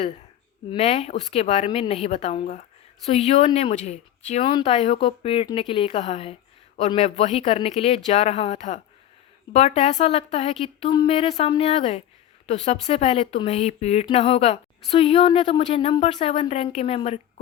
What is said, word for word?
मैं उसके बारे में नहीं बताऊंगा। सुयोन ने मुझे चियोन ताइहो को पीटने के लिए कहा है और मैं वही करने के लिए जा रहा था, बट ऐसा लगता है कि तुम मेरे सामने आ गए तो सबसे पहले तुम्हें ही पीटना होगा। सुयोन ने तो मुझे नंबर सेवन रैंक के मेंबर